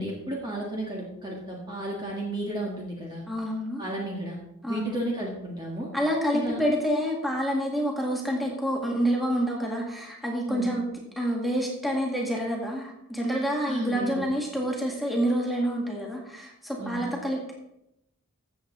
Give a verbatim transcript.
ఎప్పుడు పాలతోనే కలుపు కలుపుతాం. పాలు కానీ, మీగడ ఉంటుంది కదా! పా అవును. పాల మీగడ ఆ! వీటితోనే కలుపుకుంటాము. అలా కలిపి ఇంకా పెడితే పాలనేది ఒక రోజు కంటే ఎక్కువ నిల్వ ఉండవు కదా! అవి కొంచెం హ్మ్. తి ఆహ్, వేస్ట్ అనేది జరగదా? జనరల్‌గా ఈ గులాబ్ లేదు. జాములనేవి స్టోర్ చేస్తే ఎన్ని రోజులైనా ఉంటాయి గదా! సో, పాలతో అవును. కలిపితే